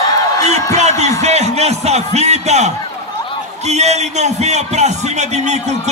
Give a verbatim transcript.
E pra dizer nessa vida que ele não venha pra cima de mim com